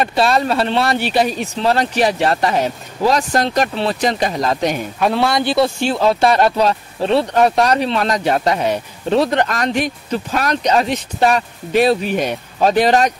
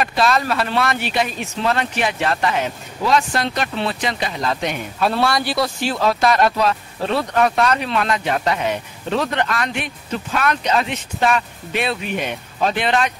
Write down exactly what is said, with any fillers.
काल में हनुमान जी का ही स्मरण किया जाता है वह संकट मोचन कहलाते हैं। हनुमान जी को शिव अवतार अथवा रुद्र अवतार भी माना जाता है। रुद्र आंधी तूफान के अधिष्ठाता देव भी है और देवराज